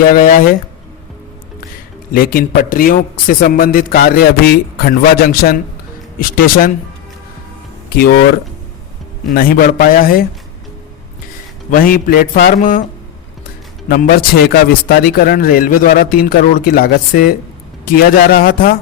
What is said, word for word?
किया गया है, लेकिन पटरियों से संबंधित कार्य अभी खंडवा जंक्शन स्टेशन की ओर नहीं बढ़ पाया है। वहीं प्लेटफार्म नंबर छः का विस्तारीकरण रेलवे द्वारा तीन करोड़ की लागत से किया जा रहा था।